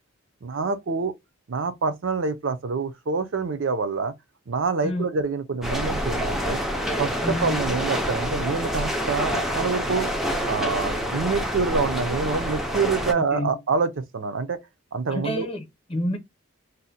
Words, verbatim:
నాకు నా పర్సనల్ లైఫ్‌లో అసలు సోషల్ మీడియా వల్ల నా హ్మ్. లైఫ్‌లో జరిగిన కొన్ని మూమెంట్స్ ఏంటంటే, ఫస్ట్ ఆఫ్ ఆల్ నేనేం చెప్తానంటే, నేను చాలా చాలా వరకు ఆహ్, ఇమ్మెచ్యూర్‌గా ఉన్నాను. నేను మెచ్యూర్‌గా ఓకే. ఆ ఆలోచిస్తున్నాను. అంటే అంటే అంతకుముందు ఇమ్మి